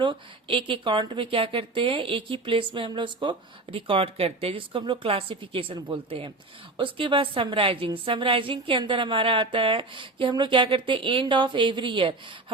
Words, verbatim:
तो एक अकाउंट में क्या करते हैं, एक ही प्लेस में हम लोग उसको रिकॉर्ड करते हैं, जिसको हम लोग क्लासिफिकेशन बोलते हैं। उसके बाद समराइजिंग, समराइजिंग के अंदर हमारा आता है कि हम लोग क्या करते हैं, एंड ऑफ एवरी ईयर